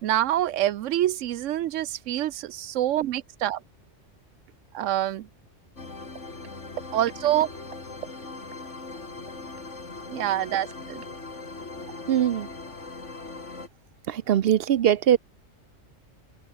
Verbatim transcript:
Now every season just feels so mixed up. Um, also, yeah, that's it. Hmm. I completely get it.